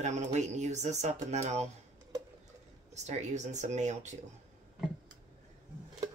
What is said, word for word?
But I'm going to wait and use this up, and then I'll start using some mayo too.